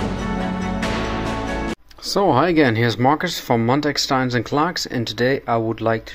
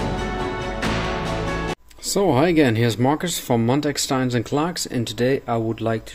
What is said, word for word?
So hi again, here's Marcus from Montex Steins and Clarks, and today I would like to